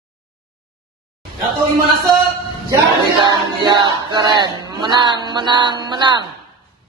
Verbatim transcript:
Dato' Imanase, jadikan dia keren, menang, menang, menang.